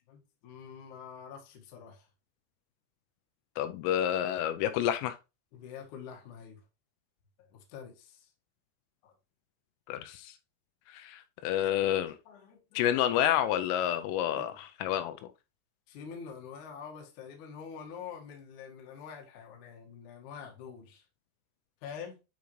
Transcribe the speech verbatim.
ما اعرفش بصراحة. طب آه، بياكل لحمة؟ بياكل لحمة، ايوه. مفترس. ترس. آه، في منه انواع ولا هو حيوان على طول؟ في منه انواع، اه بس تقريبا هو نوع من من انواع الحيوانات، من انواع دول. فاهم.